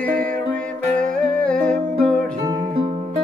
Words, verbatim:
remember